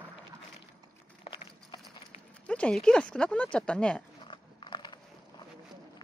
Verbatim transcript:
むーちゃん雪が少なくなっちゃったね。